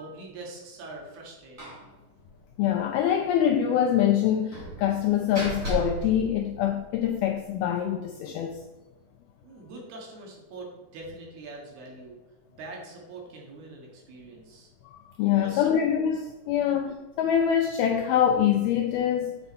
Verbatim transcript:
Mobile desks are frustrating. Yeah, I like when reviewers mention customer service quality. It uh, it affects buying decisions. Hmm, Good customer support definitely adds value. Bad support can ruin an experience. Yeah, some Listen, reviewers, yeah, some reviewers check how easy it is.